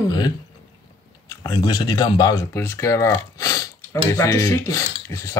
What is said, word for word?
Hum. A linguiça de gambás, por isso que ela... É um prato chique. Esse